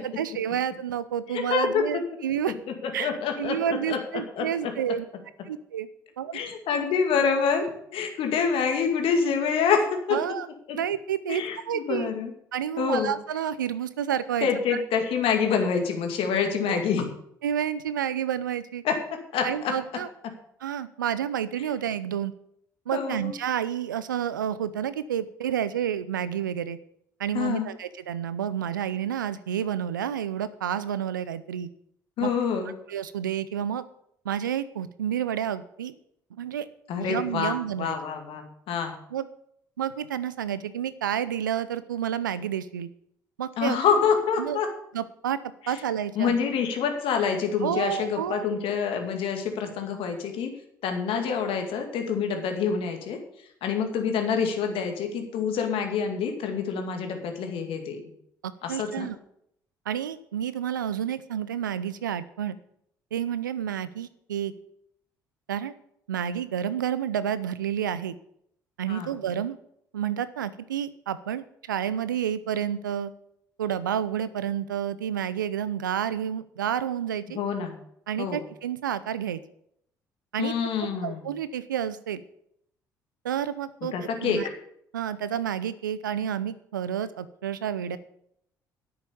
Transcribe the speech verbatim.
त्या शेवयाच नको, तू मला जे टीव्हीवर टीव्हीवर दिसतंय तेच दे, तेच दे. अगदी बरोबर. कुठे मॅगी, कुठे शेवया. हां, नाही ती तेच करायची बरं. आणि मग हो. मला असं ना हिरमुसल्यासारखं ते व्हायचं ते कारण की तशी मॅगी बनवायची मग शेवयाची मॅगी. शेवयांची मॅगी बनवायची आणि मग ना हां, माझ्या मैत्रिणी होत्या एक दोन मग हो. त्यांच्या आई असं अ, होतं ना, की ते ते द्यायचे मॅगी वगैरे आणि मग मी हां. सांगायचे त्यांना, "बघ माझ्या आईने ना आज हे बनवलंय हां, एवढं खास बनवलंय काहीतरी." हो, मग ते हो. पुरणपोळी असू दे किंवा मग माझी आई कोथिंबीर वड्या अगदी म्हणजे अरे यम, वाह! यम वाह! बनवायची. वाह! वाह! हां. मग मग मी त्यांना सांगायचे, की "मी काय दिलं तर तू मला मॅगी देशील?" मग ते अगदी मग गप्पा-टप्पा चालायच्या. म्हणजे रिश्वत चालायची हो, तुमची अशा गप्पा हो. तुमच्या म्हणजे असे प्रसंग व्हायचे, की त्यांना जे आवडायचं ते तुम्ही डब्यात घेऊन यायचे आणि मग तुम्ही त्यांना रिश्वत द्यायचे, की "तू जर मॅगी आणली तर मी तुला माझ्या डब्यातलं हे, हे देईन." असंच ना? अक्षरशः आणि मी तुम्हाला अजून एक सांगते मॅगीची आठवण, ते म्हणजे मॅगी केक. कारण मॅगी गरम-गरम डब्यात भरलेली आहे आणि तो हां. गरम म्हणतात ना, की ती आपण शाळेमध्ये येईपर्यंत, तो डबा उघडेपर्यंत ती मॅगी एकदम गार घेऊन गार होऊन जायची हो ना. आणि त्या हो. टिफिनचा आकार घ्यायची आणि तो जर हम्म. चौकोनी टिफिन असेल, तर मग तो त्याचा त्याचा मॅ केक. हां, त्याचा मॅगी केक आणि आम्ही खरंच अक्षरशः वेड्या